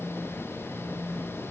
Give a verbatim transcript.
(no speech)